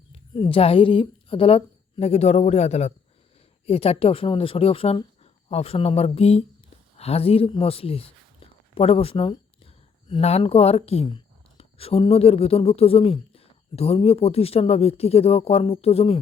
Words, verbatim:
জাহিরি আদালত নাকি দরবারি আদালত? এই চারটি অপশনের মধ্যে সঠিক অপশান অপশান নম্বর বি হাজির মজলিস। পরের প্রশ্ন, নানকর কি? সৈন্যদের বেতনভুক্ত জমি, ধর্মীয় প্রতিষ্ঠান বা ব্যক্তিকে দেওয়া করমুক্ত জমি,